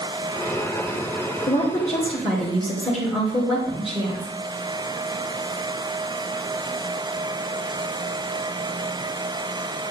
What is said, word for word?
What would justify the use of such an awful weapon, she asked.